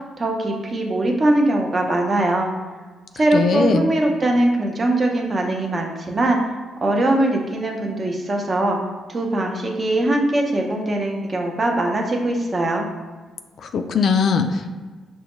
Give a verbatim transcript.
더 깊이 몰입하는 경우가 많아요. 새롭고 그래. 흥미롭다는 긍정적인 반응이 많지만 어려움을 느끼는 분도 있어서 두 방식이 함께 제공되는 경우가 많아지고 있어요. 그렇구나.